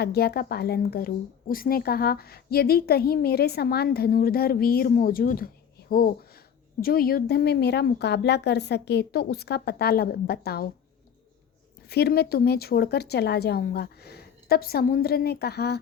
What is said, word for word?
आज्ञा का पालन करूं। उसने कहा, यदि कहीं मेरे समान धनुर्धर वीर मौजूद हो जो युद्ध में मेरा मुकाबला कर सके तो उसका पता बताओ, फिर मैं तुम्हें छोड़कर चला जाऊंगा। तब समुद्र ने कहा,